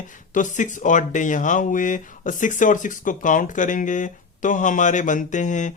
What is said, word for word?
तो six odd day यहाँ हुए और सिक्स और सिक्स को काउंट करेंगे तो हमारे बनते हैं